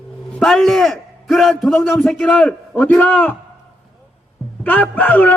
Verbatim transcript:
빨리 그런 도둑놈 새끼를 어디로 깜빡으로